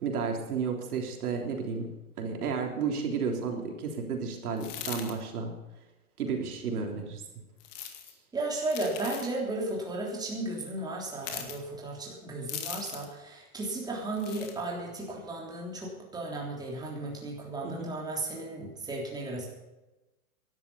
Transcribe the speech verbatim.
mi dersin, yoksa işte ne bileyim hani eğer bu işe giriyorsan kesinlikle dijitalden başla gibi bir şey mi önerirsin? Ya şöyle, bence böyle fotoğraf için gözün varsa, yani böyle fotoğrafçılık gözün varsa kesinlikle hangi aleti kullandığın çok da önemli değil. Hangi makineyi kullandığın tamamen senin zevkine göre